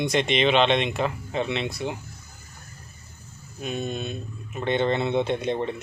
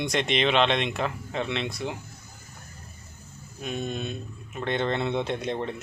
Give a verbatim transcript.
Earnings అయితే ఏవి రాలేదు ఇంకా ఎర్నింగ్స్ ఇప్పుడు ఇరవై ఎనిమిదో తేదీలో పడింది.